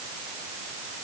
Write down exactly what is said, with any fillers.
(no speech)